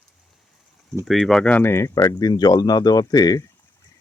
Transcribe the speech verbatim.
কিন্তু এই বাগানে কয়েকদিন জল না দেওয়াতে